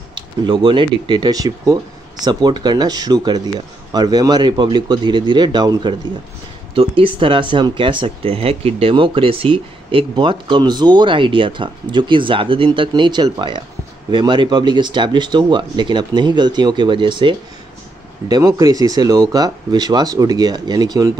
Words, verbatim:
लोगों ने डिक्टेटरशिप को सपोर्ट करना शुरू कर दिया और वेमर रिपब्लिक को धीरे धीरे डाउन कर दिया। तो इस तरह से हम कह सकते हैं कि डेमोक्रेसी एक बहुत कमज़ोर आइडिया था जो कि ज़्यादा दिन तक नहीं चल पाया। वेमर रिपब्लिक इस्टेब्लिश तो हुआ, लेकिन अपने ही गलतियों की वजह से डेमोक्रेसी से लोगों का विश्वास उठ गया, यानी कि उन